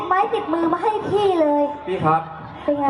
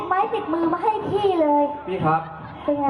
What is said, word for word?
ไม้ติดมือมาให้พี่เลยพี่ครับเป็นไง